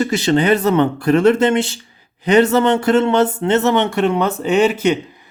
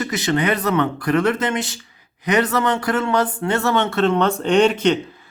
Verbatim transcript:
ışık ışını her zaman kırılır demiş. Her zaman kırılmaz. Ne zaman kırılmaz? Eğer ki